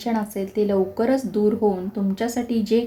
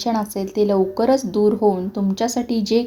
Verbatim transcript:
असेल ते लवकरच दूर होऊन तुमच्यासाठी जे